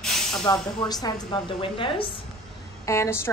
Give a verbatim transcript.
above the horse heads, above the windows, and a strap